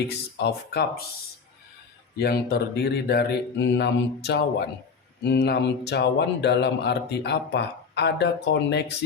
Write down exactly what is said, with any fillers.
Six of Cups yang terdiri dari enam cawan. Enam cawan dalam arti apa? Ada koneksi